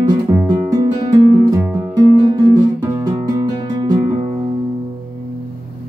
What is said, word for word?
(no speech)